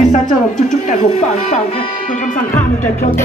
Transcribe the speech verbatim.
三这种就就那个棒棒的，就刚上看的在飘。